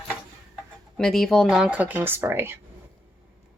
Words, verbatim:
Medieval non-cooking spray.